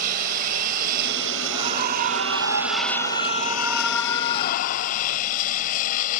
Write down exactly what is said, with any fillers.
(no speech)